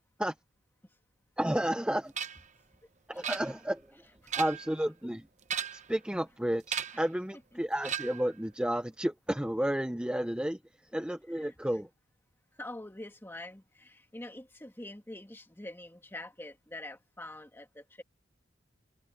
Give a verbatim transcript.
Absolutely. Speaking of which, I've been meaning to ask you about the jacket you were wearing the other day. It looked really cool. Oh, this one. You know, it's a vintage denim jacket that I found at the thrift.